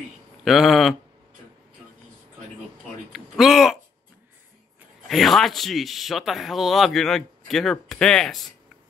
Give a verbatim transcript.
Uh-huh. Johnny's kind of a party pooper. Hey, Hachi, shut the hell up. You're gonna get her pissed.